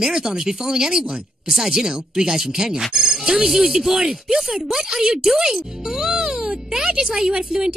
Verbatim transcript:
marathoners be following anyone? Besides, you know, three guys from Kenya. Tell me she was deported. Buford, what are you doing? Oh, that is why you are fluent